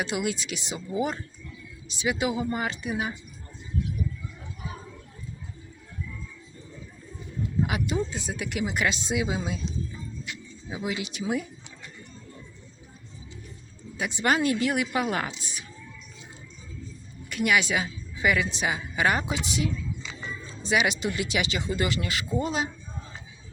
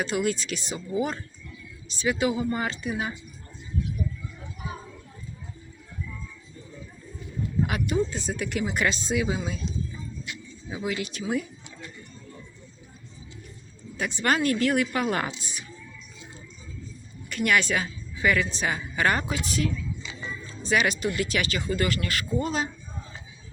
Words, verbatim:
Католицький собор Святого Мартина. А тут за такими красивими ворітьми так званий Білий палац князя Ференца Ракоці. Зараз тут дитяча художня школа.